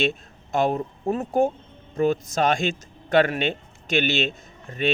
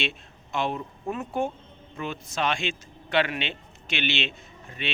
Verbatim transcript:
और उनको प्रोत्साहित करने के लिए